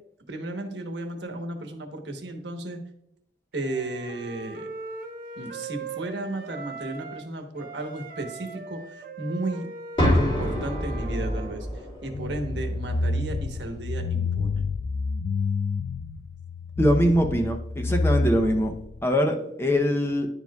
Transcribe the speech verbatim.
primeramente yo no voy a matar a una persona porque sí, entonces, eh, si fuera a matar, mataría a una persona por algo específico muy importante en mi vida tal vez, y por ende mataría y saldría impune. Lo mismo opino, exactamente lo mismo. A ver, el